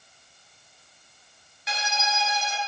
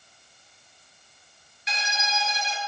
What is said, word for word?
(no speech)